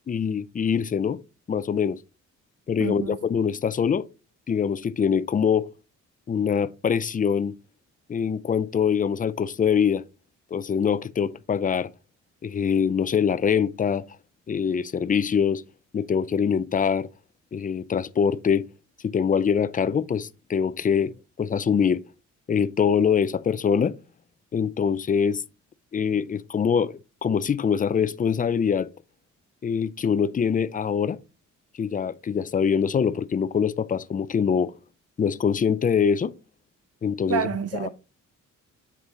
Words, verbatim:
y, y irse, ¿no? Más o menos. Pero digamos, ya Ujú. cuando uno está solo, digamos que tiene como una presión en cuanto, digamos, al costo de vida. Entonces, no, que tengo que pagar, eh, no sé, la renta, eh, servicios, me tengo que alimentar, eh, transporte. Si tengo a alguien a cargo, pues tengo que, pues, asumir eh, todo lo de esa persona. Entonces, eh, es como, como sí, como esa responsabilidad eh, que uno tiene ahora, que ya, que ya está viviendo solo, porque uno con los papás como que no, no es consciente de eso. Entonces, Claro, ni se le